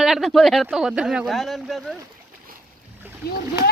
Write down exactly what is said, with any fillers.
ಓಡಾಡ್ದಂಗೆ ಓಡಾಡ್ತಾ ಹೋದ್ರೆ